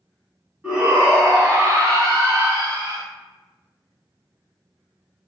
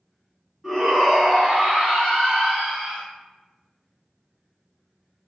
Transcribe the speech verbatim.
(no speech)